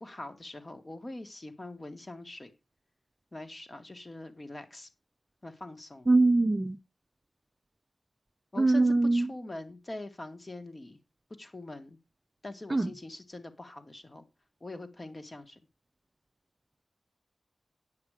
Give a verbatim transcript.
不好的时候，我会喜欢闻香水来啊，就是 relax 来放松。嗯，我甚至不出门，在房间里不出门，但是我心情是真的不好的时候，我也会喷一个香水。